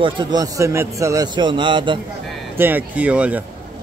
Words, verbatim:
Gosta de uma semente selecionada, tem aqui, olha,